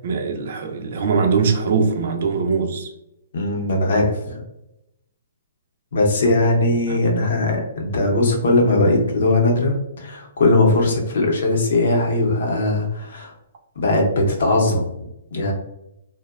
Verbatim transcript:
ما الح- اللي هم ما عندهمش حروف، هم عندهم رموز. امم ما انا عارف. بس يعني انا ه... انت بص، كل ما بقيت لغة نادرة كل ما فرصك في الإرشاد السياحي بقى بقت بتتعظم يعني.